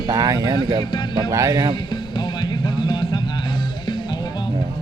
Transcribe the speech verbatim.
ตาอย่างเงี้ยนี่ก็หลากหลายนะครับ